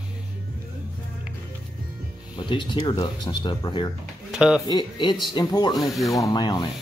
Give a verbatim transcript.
But these tear ducts and stuff right here, tough. It, it's important if you want to mount it.